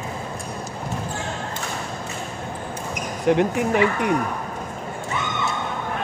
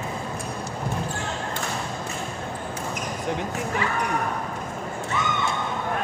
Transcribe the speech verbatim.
seventeen nineteen.